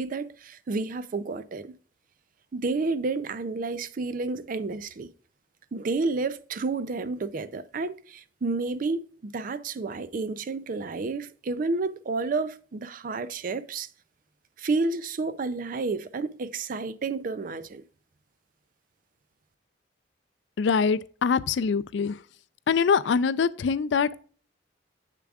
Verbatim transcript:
that we have forgotten. They didn't analyze feelings endlessly. They lived through them together. And maybe that's why ancient life, even with all of the hardships, feels so alive and exciting to imagine. Right, absolutely. And you know, another thing that